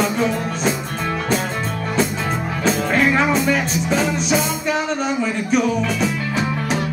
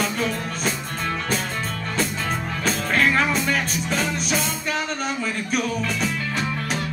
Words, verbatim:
Hang on, man, she's done some kind of long way to go.